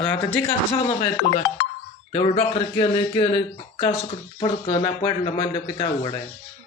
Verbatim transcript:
आता जे का सांगणार आहे तुला तेवढं डॉक्टर केलं केलं का सकट फडकं ना पडलं म्हणलं किती अवघड आहे.